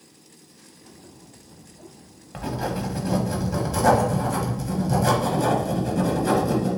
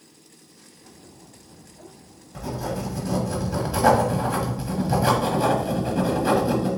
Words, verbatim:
(no speech)